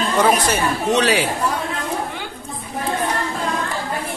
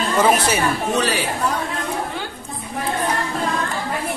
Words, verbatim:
Orongsen, huli.